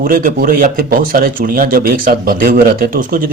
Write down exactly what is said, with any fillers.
पूरे के पूरे या फिर बहुत सारे चूड़ियाँ जब एक साथ बंधे हुए रहते हैं तो उसको